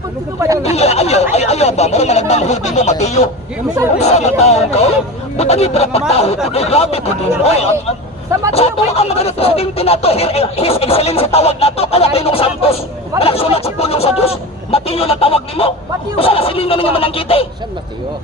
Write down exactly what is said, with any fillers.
Ayaw ba mo na nagtanghol din mo, Mateo? Sa matahon ka? Buta niyo para pagtahol ko kay grabe ko din mo. Sato ang mga presidente nato, His Excellency tawag nato, Alabainong Santos. Nagsulat sa pulong sa Diyos. Mateo na tawag ni mo. Usa na silino nga mananggitay.